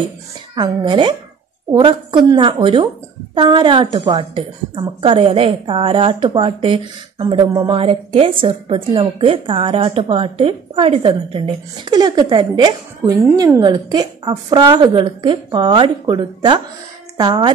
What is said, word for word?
അങ്ങനെ ഉറക്കുന്ന ഒരു താരാട്ടുപാട്ട്. നമുക്കറിയാലേ താരാട്ടുപാട്ട്, നമ്മുടെ ഉമ്മമാരൊക്കെ ചെറുപ്പത്തിൽ നമുക്ക് താരാട്ടുപാട്ട് പാടി തന്നിട്ടുണ്ട്. ഇതിലൊക്കെ തൻ്റെ കുഞ്ഞുങ്ങൾക്ക് അഫ്രാഹുകൾക്ക് പാടിക്കൊടുത്ത താര